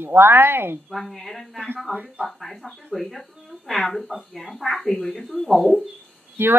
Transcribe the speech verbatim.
Oai. Và Ngài đang đang có hỏi Đức Phật tại sao cái vị đó cứ lúc nào Đức Phật giảng pháp thì vị đó cứ ngủ.